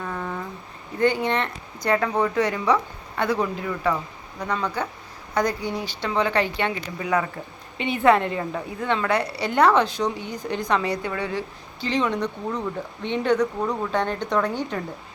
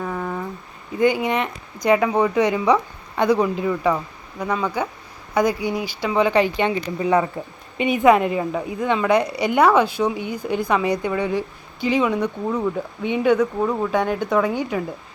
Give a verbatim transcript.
ഇത് ഇങ്ങനെ ചേട്ടൻ പോയിട്ട് വരുമ്പോൾ അത് കൊണ്ടുവരും കേട്ടോ. അപ്പോൾ നമുക്ക് അതൊക്കെ ഇനി ഇഷ്ടം പോലെ കഴിക്കാൻ കിട്ടും പിള്ളേർക്ക്. പിന്നെ ഈ സാധനം കണ്ടോ, ഇത് നമ്മുടെ എല്ലാ വർഷവും ഈ ഒരു സമയത്ത് ഇവിടെ ഒരു കിളി കൊണ്ടുവന്ന് കൂട് കൂട്ടും. വീണ്ടും ഇത് കൂട് കൂട്ടാനായിട്ട് തുടങ്ങിയിട്ടുണ്ട്.